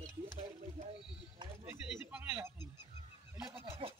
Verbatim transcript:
ऐसे ऐसे पकड़ेगा अपन, ऐसे पकड़